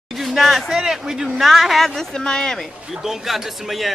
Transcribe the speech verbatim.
We do not say that. We do not have this in Miami. You don't got this in Miami.